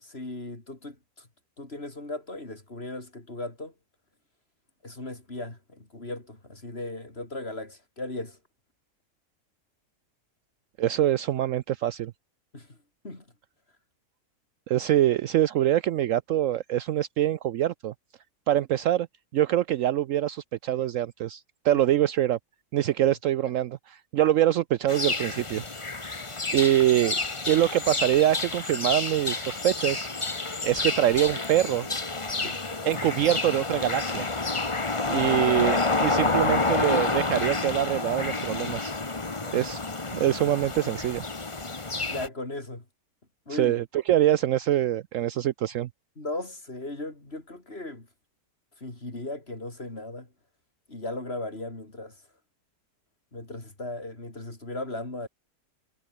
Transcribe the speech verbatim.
si tú, tú, tú- tú tienes un gato y descubrieras que tu gato es un espía encubierto, así de, de otra galaxia, ¿qué harías? Eso es sumamente fácil. Eh, Si, si descubriera que mi gato es un espía encubierto, para empezar, yo creo que ya lo hubiera sospechado desde antes. Te lo digo straight up, ni siquiera estoy bromeando. Yo lo hubiera sospechado desde el principio. Y, y lo que pasaría que confirmaran mis sospechas es que traería un perro encubierto de otra galaxia y, y simplemente le dejaría que él arreglara los problemas. Es, es sumamente sencillo. Ya con eso. Sí, Uy, ¿tú qué harías en ese, en esa situación? no sé, yo, yo creo que fingiría que no sé nada y ya lo grabaría mientras, mientras está, eh, mientras estuviera hablando.